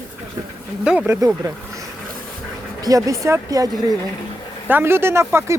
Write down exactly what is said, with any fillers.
Добре, добре. п'ятдесят п'ять гривень. Там люди навпаки